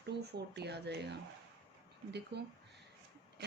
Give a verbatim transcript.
To forty आ जाएगा। देखो